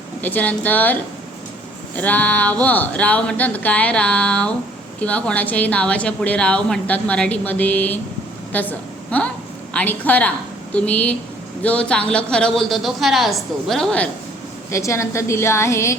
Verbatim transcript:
त्याच्यानंतर राव, राव म्हणतात काय राव किंवा कोणाच्याही नावाच्या पुढे राव म्हणतात मराठीमध्ये तसं. हां आणि खरा, तुम्ही जो चांगलं खरं बोलतो तो खरा असतो, बरोबर. त्याच्यानंतर दिलं आहे